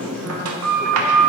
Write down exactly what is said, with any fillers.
(no speech)